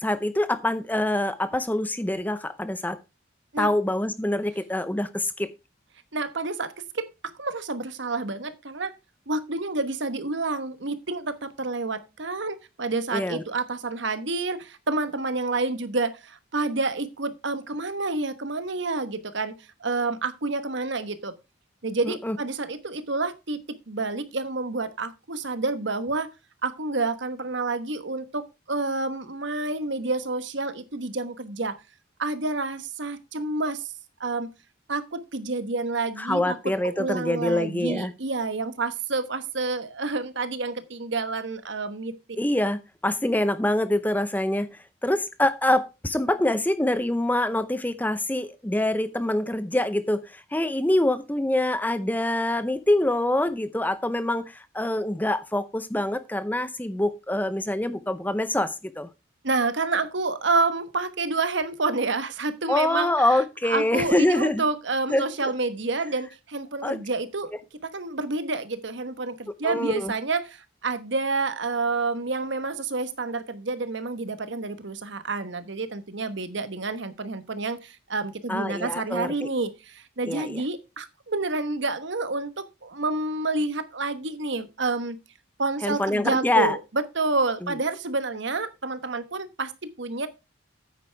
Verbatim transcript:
Saat itu apan eee, apa solusi dari Kakak pada saat Nah. tahu bahwa sebenarnya kita udah ke-skip? Nah, pada saat ke-skip aku merasa bersalah banget karena waktunya nggak bisa diulang, meeting tetap terlewatkan, pada saat Iya. itu atasan hadir, teman-teman yang lain juga pada ikut, mmm, "Ke mana ya ke mana ya?" Gitu kan, mmm, "Akunya ke mana?" Gitu. Nah, jadi Mhm. pada saat itu, itulah titik balik yang membuat aku sadar bahwa aku nggak akan pernah lagi untuk, mmm, main media sosial itu di jam kerja. Ada rasa cemas, mmm, takut kejadian lagi, takut Khawatir itu keulang terjadi lagi ya? lagi iya, yang fase-fase, mmm, tadi yang ketinggalan, eee, meeting. Iya, pasti nggak enak banget itu rasanya. Terus, e ep sempet nggak sih nerima notifikasi dari teman kerja gitu, "Hei, ini waktunya ada meeting loh," gitu, atau memang, eee, nggak fokus banget karena sibuk, eee, misalnya buka-buka medsos gitu? Nah, karena aku, mmm, pakai dua handphone ya, satu memang Oh, oke. aku ini untuk, mmm, sosial media dan handphone kerja itu Oke. kita kan berbeda gitu, handphone kerja Mhm. biasanya ada, mmm, yang memang sesuai standar kerja dan memang didapatkan dari perusahaan. Nah, jadi tentunya beda dengan handphone-handphone yang, mmm, kita Oh, gunakan iya, aku sehari-hari ngerti. nih. Nah, Iya iya. jadi aku beneran nggak ngeh untuk mem melihat lagi nih, mmm, ponsel Handphone yang kerja. kerjaku betul, Mmm. padahal sebenarnya teman-teman pun pasti punya